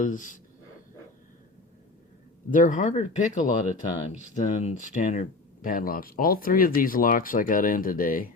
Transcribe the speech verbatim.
They're harder to pick a lot of times than standard padlocks. All three of these locks I got in today